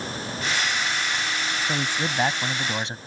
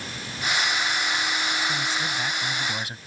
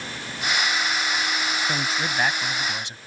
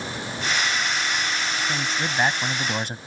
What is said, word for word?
Can you slip back one of the doors?